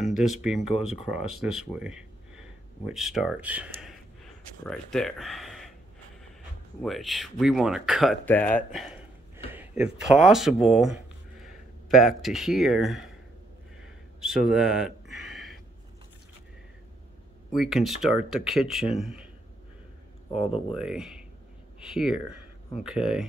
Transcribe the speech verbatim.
And this beam goes across this way, which starts right there, which we want to cut that, if possible, back to here so that we can start the kitchen all the way here, okay?